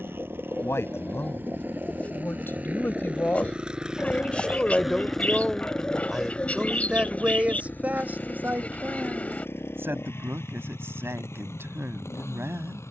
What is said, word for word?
Quite alone. What to do with you all, I'm sure I don't know. I am going that way as fast as I can, said the brook as it sank and turned and ran.